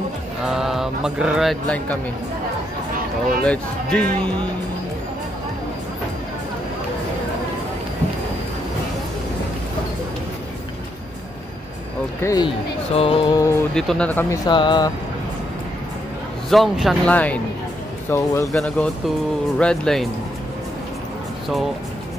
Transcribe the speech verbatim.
uh, mag-ride line kami. So let's G! Okay, so dito na kami sa Zhongshan Line. So we're gonna go to Red Lane. So